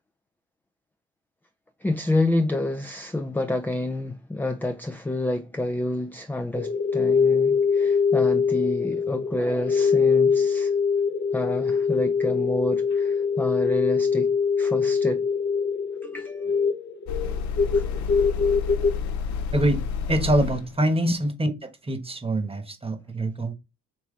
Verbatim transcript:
It really does, but again, uh, that's a feel like a huge understanding. Uh, the Aquarius seems uh, like a more uh, realistic first step. Agreed. It's all about finding something that fits your lifestyle and your goal.